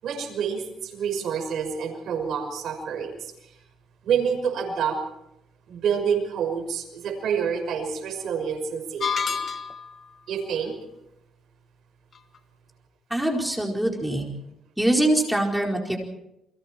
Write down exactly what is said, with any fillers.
which wastes resources and prolongs sufferings. We need to adopt building codes that prioritize resilience and safety. You think? Absolutely. Using stronger materials